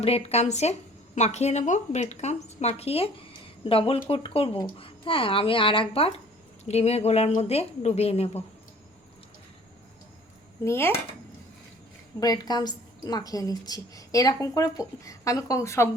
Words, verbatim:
Bread ক্রাম্বসে মাখিয়ে নেব, bread crumbs মাখিয়ে ডবল কোট করব। হ্যাঁ, আমি আর একবার ডিমের গোলার মধ্যে ডুবিয়ে নেব, নিয়ে ব্রেড ক্রাম্বস মাখিয়ে নিচ্ছি। এরকম করে আমি সব